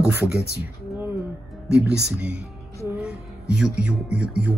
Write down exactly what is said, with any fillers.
go forget you. Mm. Babe, listen, eh? Mm. You, you, you, you